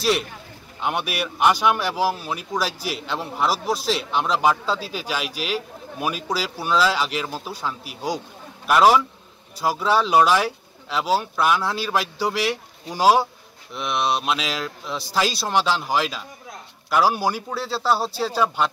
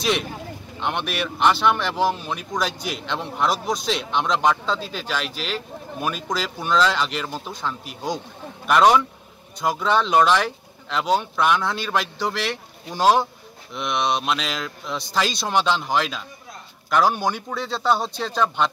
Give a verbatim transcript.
যে আমাদের আসাম এবং মণিপুর রাজ্যে এবং ভারতবর্ষে আমরা বার্তা দিতে চাই যে মণিপুরে পুনরায় আগের মতো শান্তি হোক, কারণ ঝগড়া লড়াই এবং প্রাণহানির মাধ্যমে কোনো মানে স্থায়ী সমাধান হয় না। কারণ মণিপুরে যেটা হচ্ছে এটা